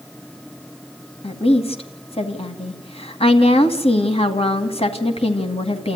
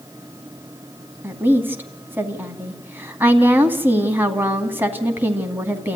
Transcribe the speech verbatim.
"At least," said the Abbé, "I now see how wrong such an opinion would have been.